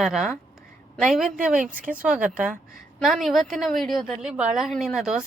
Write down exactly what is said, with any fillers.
ನೈವೇದ್ಯ ವೈಬ್ಸ್ಗೆ ಸ್ವಾಗತ. ನಾನು ಇವತ್ತಿನ ವಿಡಿಯೋದಲ್ಲಿ ಬಾಳೆಹಣ್ಣಿನ ದೋಸೆ